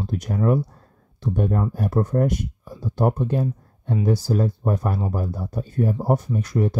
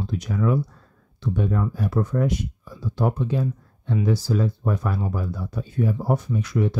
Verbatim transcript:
to general, to background app refresh on the top again, and this select Wi-Fi and mobile data. If you have off, make sure you